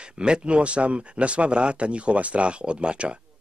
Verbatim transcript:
Metnuo sam na sva vrata njihova strah od mača.